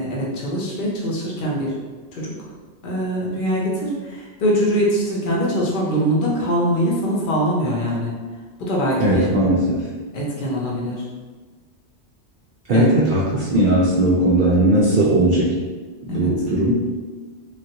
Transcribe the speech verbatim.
Evet, çalış ve çalışırken bir çocuk e, dünyaya getir. Ve o çocuğu yetiştirirken de çalışmak durumunda kalmayı sana sağlamıyor yani. Bu da belki bir Evet, maalesef. etken olabilir. Evet, Evet, evet, haklısın ya aslında bu konuda. Hani nasıl olacak bu evet. durum?